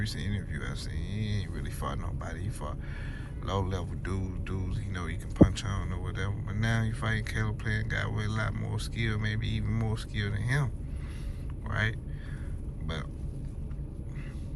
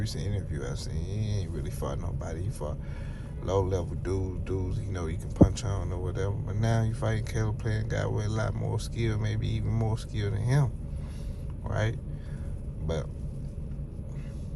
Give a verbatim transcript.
Recent interview, I said he ain't really fought nobody. He fought low-level dudes, dudes you know he can punch on or whatever. But now he fighting Caleb Plant, guy with a lot more skill, maybe even more skill than him, right? But